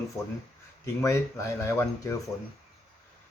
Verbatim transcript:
ฝนทิ้งไว้หลายหลายวันเจอฝน